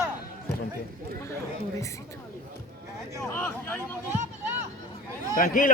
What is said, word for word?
Pobrecito. Tranquilo.